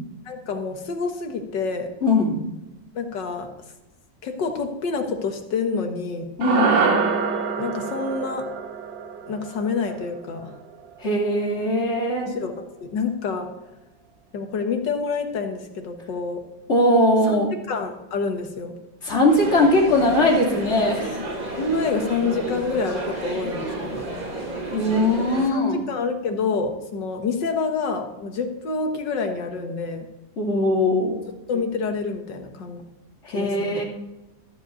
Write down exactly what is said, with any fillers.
なんかもうすごすぎて、うん。なんかす結構突飛なことしてんのに、うん。なんかそんな、なんか冷めないというか、へむしえ。ろ熱い。なんか、でもこれ見てもらいたいんですけど、こう、3おー、時間あるんですよ。さんじかん結構長いですね。この映画さんじかんぐらいあること多いんですけど、うー3ん。時間あるけど、その見せ場がもうじゅっぷんおきぐらいにあるんで、おー、ずっと見てられるみたいな感じですね。へえ。